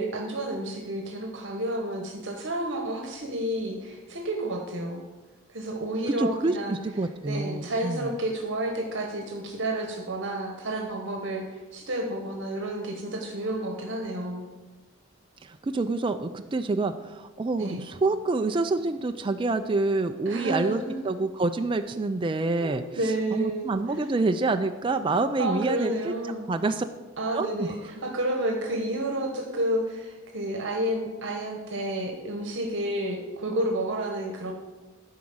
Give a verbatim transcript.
안 좋아하는 음식을 계속 강요하면 진짜 트라우마가 확실히 생길 것 같아요. 그래서 그쵸. 오히려 그럴 수도 그냥 있을 것 네 같아요. 음. 자연스럽게 좋아할 때까지 좀 기다려 주거나 다른 방법을 시도해 보거나 이러는 게 진짜 중요한 것 같긴 하네요. 그쵸. 그래서 어 그때 제가 어 네. 소아과 의사 선생님도 자기 아들 오이 알러지 있다고 거짓말 치는데 '어 좀 네. 안 먹여도 되지 않을까?' 마음의 아 위안을 살짝 그러네요. 아 받았었거든요. 네네. 아 그러면 그 이후로 쪼끔 그 아이 아이한테 음식을 골고루 먹으라는 그런